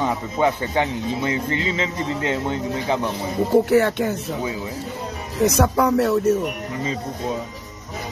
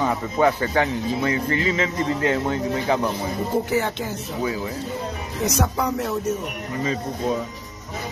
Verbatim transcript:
Après quoi, cette année, c'est lui-même qui dit moi, il m'a capable. Vous coquez à quinze ans. Oui, oui. Et ça pas mais au dehors. Mais pourquoi?